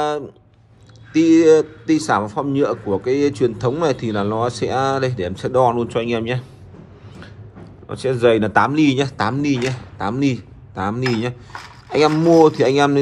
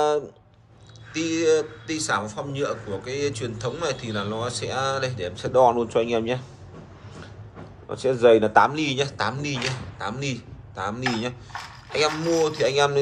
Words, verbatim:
Ti ti sản phẩm nhựa của cái truyền thống này thì là nó sẽ đây, để em sẽ đo luôn cho anh em nhé. Nó sẽ dày là tám ly nhé, tám ly nhé, tám ly, tám ly nhé. Anh em mua thì anh em